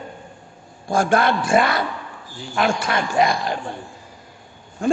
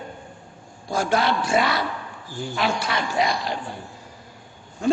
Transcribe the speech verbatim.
पदाध्याय अर्थाध्याय है।